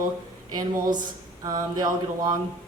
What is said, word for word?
animals, um, they all get along